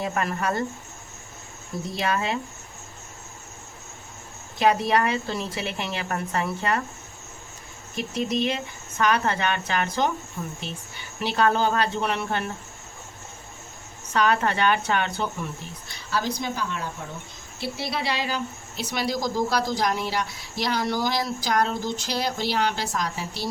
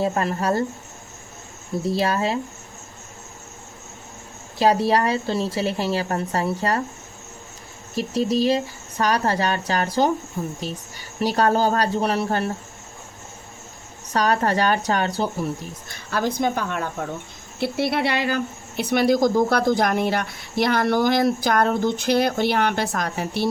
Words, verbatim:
अपन हल दिया है, क्या दिया है तो नीचे लिखेंगे अपन संख्या कितनी दी है, सात हजार चार सौ उनतीस। निकालो अभाज्य गुणनखंड, सात हजार चार सौ उनतीस। अब इसमें पहाड़ा पढ़ो, कितने का जाएगा, इसमें देखो दो का तो जा नहीं रहा, यहाँ नौ है, चार और दो छः और यहाँ पे सात हैं, तीन